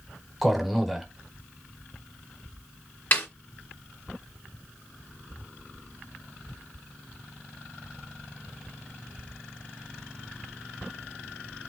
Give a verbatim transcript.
cornuda.